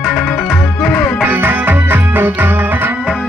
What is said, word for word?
(no speech)